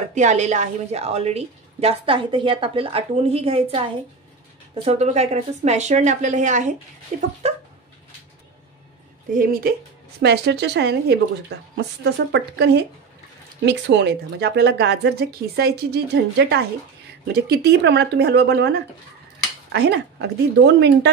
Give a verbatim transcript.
वरती आलेला आहे, म्हणजे ऑलरेडी जास्त आहे, तर हे आता आपल्याला आटवूनही घ्यायचं आहे. तसं होतं काय करायचं, स्मॅशरने आपल्याला हे आहे ते फक्त ते हे मी ते स्मॅशरच्या सहाय्याने हे बघू शकता मस्त असं पटकन हे मिक्स होऊन येतं. म्हणजे आपल्याला गाजर जे खिसायची जी झंझट आहे, म्हणजे कितीही प्रमाणात तुम्ही हलवा बनवा ना आहे ना, अगदी दोन मिनटात